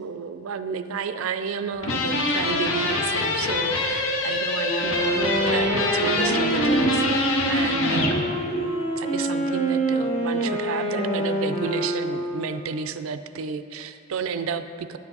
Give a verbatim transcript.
Well, like I, I am a crybaby myself, so I know I am cry with stupid things, and that is something that uh, one should have that kind of regulation mentally, so that they don't end up becoming